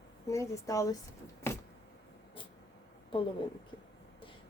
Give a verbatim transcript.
не дісталось половинки.